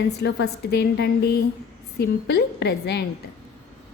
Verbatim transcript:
టెన్స్లో ఫస్ట్ది ఏంటండి? Simple present.